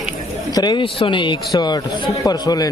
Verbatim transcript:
ત્રેવીસો ને એકસઠ સુપર સોલે